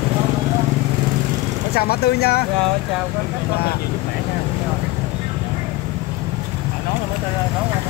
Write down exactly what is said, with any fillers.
Con chào má Tư nha. Rồi, chào các bạn. Dạ. Nói là má Tư nói